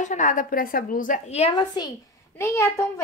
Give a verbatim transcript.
apaixonada por essa blusa. E ela, assim, nem é tão